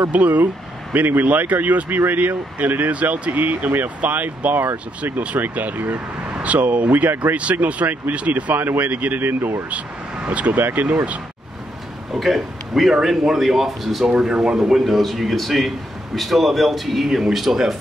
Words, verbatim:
blue, meaning we like our U S B radio, and it is L T E, and we have five bars of signal strength out here. So we got great signal strength, we just need to find a way to get it indoors. Let's go back indoors. Okay, we are in one of the offices over near one of the windows. You can see we still have L T E and we still have